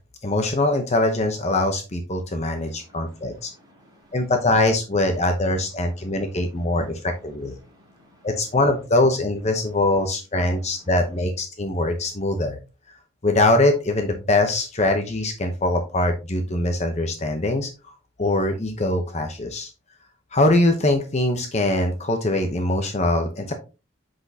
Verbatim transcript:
Emotional intelligence allows people to manage conflicts, empathize with others, and communicate more effectively. It's one of those invisible strengths that makes teamwork smoother. Without it, even the best strategies can fall apart due to misunderstandings or ego clashes. How do you think teams can cultivate emotional inte-